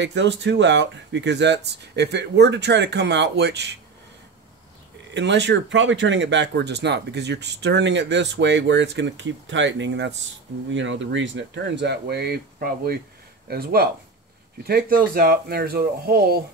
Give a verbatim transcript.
Take those two out, because that's, if it were to try to come out, which unless you're probably turning it backwards, it's not, because you're turning it this way where it's going to keep tightening, and that's, you know, the reason it turns that way probably as well. You take those out, and there's a hole